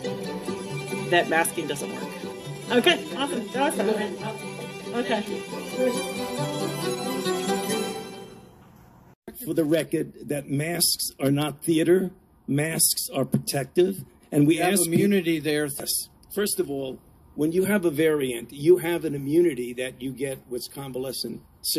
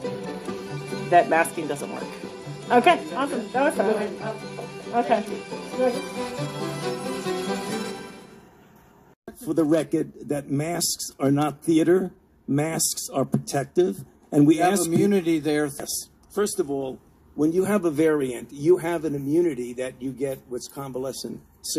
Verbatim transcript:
that masking doesn't work. Okay, awesome. That was fun. Okay. For the record, that masks are not theater. Masks are protective, and we have immunity there. First of all, when you have a variant, you have an immunity that you get what's convalescent